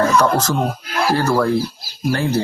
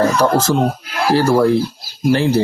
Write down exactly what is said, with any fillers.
ਤਾਂ ਉਸ ਨੂੰ ਇਹ ਦਵਾਈ ਨਹੀਂ ਦੇ